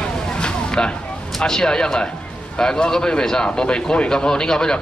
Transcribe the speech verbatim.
来，阿西啊，样来，来，我个买卖啥？无卖可以咁好，你讲要